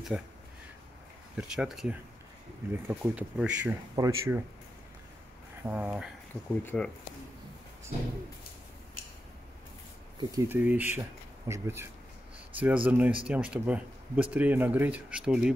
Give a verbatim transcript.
Это перчатки или какую-то прочую, прочую а, какую-то какие-то вещи, может быть, связанные с тем, чтобы быстрее нагреть что-либо.